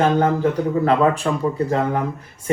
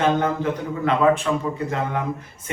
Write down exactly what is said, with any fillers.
জানলাম, যতটুকু নাবার্ড সম্পর্কে জানলাম।